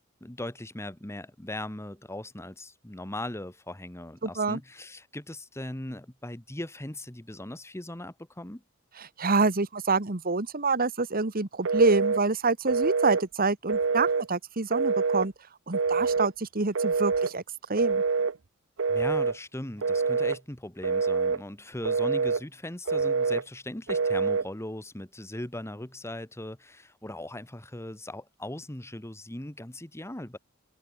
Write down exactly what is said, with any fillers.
deutlich mehr mehr Wärme draußen als normale Vorhänge Super. lassen. Gibt es denn bei dir Fenster, die besonders viel Sonne abbekommen? Ja, also ich muss sagen, im Wohnzimmer, da ist das irgendwie 'n Problem, weil es halt zur Südseite zeigt und nachmittags viel Sonne bekommt. Und da staut sich die Hitze wirklich extrem. Ja, das stimmt. Das könnte echt 'n Problem sein. Und für sonnige Südfenster sind selbstverständlich Thermorollos mit silberner Rückseite oder auch einfache Sau Außenjalousien ganz ideal,